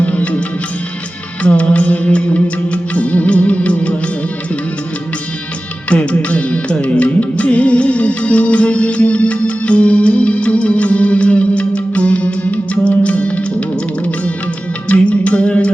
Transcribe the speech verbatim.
നാളെയുനി പൂവനത്തിൽ തെന്നൽ കൈ ചേർത്തുവയ്ക്കും പൂക്കൂലം പൊൻപണം പോ നിൻപണം